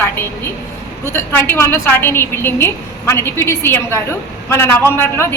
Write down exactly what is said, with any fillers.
Start అయింది. Two twenty వన్లో start అయిన ఈ బిల్డింగ్ని మన డిప్యూటీ సీఎం గారు మన నవంబర్లో